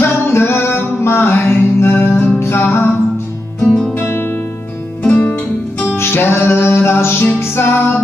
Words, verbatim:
Wende meine Kraft, stelle das Schicksal